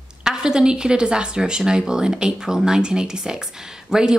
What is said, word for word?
After the nuclear disaster of Chernobyl in April nineteen eighty-six, radio